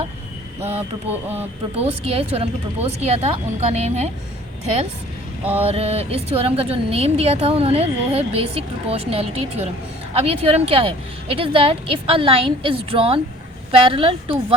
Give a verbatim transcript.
प्रपो, propose किया, इस theorem को प्रपोज़ किया था, उनका नेम है थेल्स। और इस थ्योरम का जो नेम दिया था उन्होंने वो है बेसिक प्रोपोर्शनैलिटी थ्योरम। अब ये थ्योरम क्या है? It is that if a line is drawn parallel to